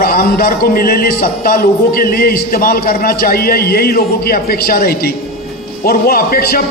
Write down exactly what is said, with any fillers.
आमदार को मिलेली सत्ता लोगों के लिए इस्तेमाल करना चाहिए, यही लोगों की अपेक्षा रहती और वो अपेक्षा